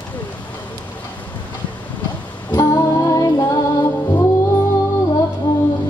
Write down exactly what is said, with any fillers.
I love